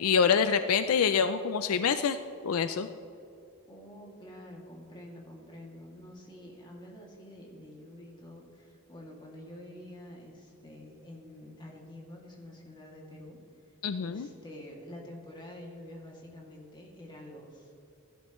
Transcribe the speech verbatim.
Y ahora de repente ya llevamos como seis meses con eso. Oh, claro, comprendo, comprendo. No, sí, hablando así de, de lluvia y todo, bueno, cuando yo vivía este, en Arequipa, que es una ciudad de Perú, Ujú. este, la temporada de lluvias básicamente eran los